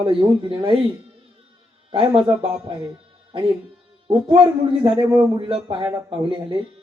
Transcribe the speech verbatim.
मला येऊन दिले नाही, काय माझा बाप आहे. आणि उपवर मुलगी झाल्यामुळे मुलीला पाहायला पाहुणे आले.